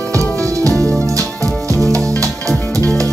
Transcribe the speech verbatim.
(no speech)